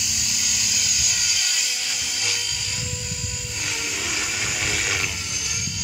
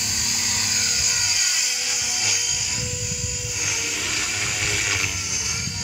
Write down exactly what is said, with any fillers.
(no speech)